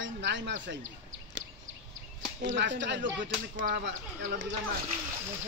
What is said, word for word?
নাই মাছ আইবে এই মাছটা আইলো কইতেনে কোয়া বা এলা দিবা মাছ